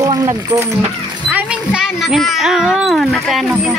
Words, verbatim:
Ang nag-comment. Ay, minsan, naka... Min oh, naka ano ko.